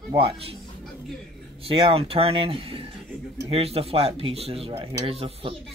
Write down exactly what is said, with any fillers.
Watch. See how I'm turning? Here's the flat pieces right here. Here's the